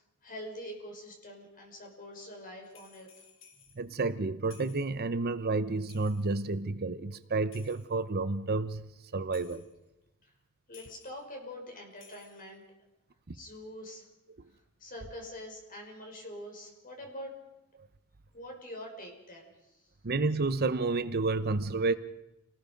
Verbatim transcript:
healthy ecosystem and supports uh, life on earth. Exactly. Protecting animal rights is not just ethical, it's practical for long term survival. Let's talk about the entertainment, zoos, circuses, animal shows. What about what your take then? Many zoos are moving toward conservation